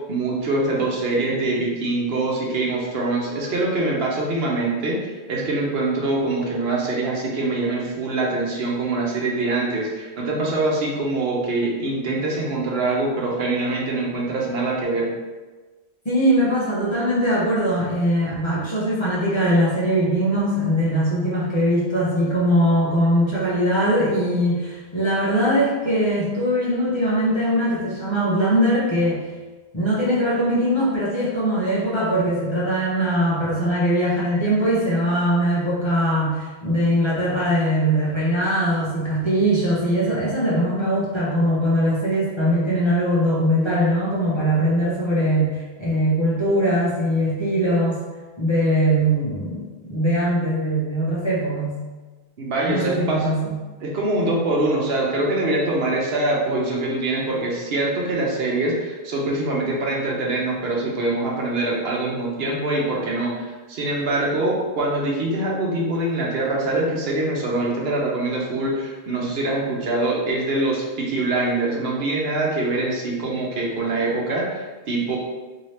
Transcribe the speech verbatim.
mucho estas dos series de Vikingos y Game of Thrones. Es que lo que me pasa últimamente es que no encuentro como que nuevas series así que me llamen full la atención como las series de antes. ¿No te ha pasado así como que intentes encontrar algo, pero genuinamente no encuentras nada que ver? Sí, me pasa, totalmente de acuerdo. Eh, va, yo soy fanática de la serie Vikingos, de las últimas que he visto, así como con mucha calidad. Y la verdad es que estuve viendo últimamente una que se llama Outlander, que no tiene que ver con vikingos, pero sí es como de época, porque se trata de una persona que viaja en el tiempo y se va a una época de Inglaterra de, de reinados y castillos, y eso, eso es lo que más me gusta, como cuando las series también tienen algo documental, ¿no? Como para aprender sobre eh, culturas y estilos de, de antes, de, de otras épocas. Vaya, o No sé sea, si te pas- pasa. es como un dos por uno, o sea, creo que deberías tomar esa posición que tú tienes porque es cierto que las series son principalmente para entretenernos, pero si podemos aprender algo al mismo tiempo y por qué no. Sin embargo, cuando dijiste algo tipo de Inglaterra, ¿sabes qué serie me sonó? Y esta te la recomiendo full, no sé si la has escuchado, es de los Peaky Blinders, no tiene nada que ver en sí como que con la época, tipo